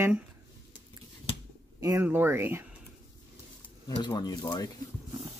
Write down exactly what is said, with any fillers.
And Lori. There's one you'd like.